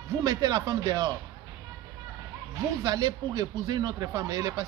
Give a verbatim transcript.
Vous mettez la femme dehors. Vous allez pour épouser une autre femme et elle est pas